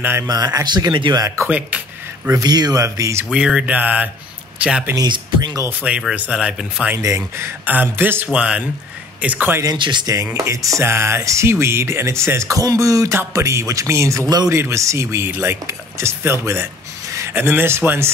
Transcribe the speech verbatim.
And I'm uh, actually going to do a quick review of these weird uh, Japanese Pringle flavors that I've been finding. Um, this one is quite interesting. It's uh, seaweed, and it says kombu tappari, which means loaded with seaweed, like just filled with it. And then this one